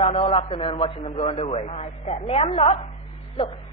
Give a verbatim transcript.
around all afternoon watching them go underway. I certainly am not. Look,